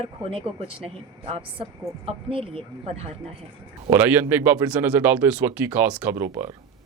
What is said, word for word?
खोने को कुछ नहीं, तो आप सबको अपने लिए पधारना है। और आइए अंत में एक बार फिर से नजर डालते इस वक्त की खास खबरों पर।